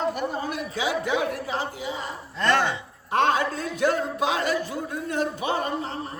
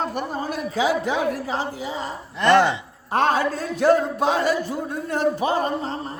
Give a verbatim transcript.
கேட்டாரு காதியா ஆடி செருப்பால சுடு நெருப்பாளம்